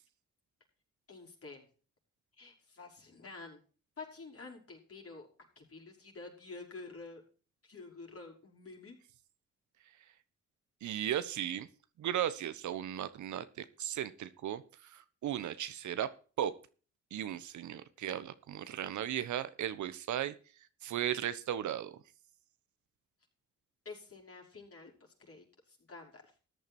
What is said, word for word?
Este, fascinante, fascinante, pero ¿a qué velocidad viajará, viajará un meme? Y así, gracias a un magnate excéntrico, una hechicera pop y un señor que habla como rana vieja, el Wi-Fi fue restaurado. Escena final, postcréditos, Gandalf.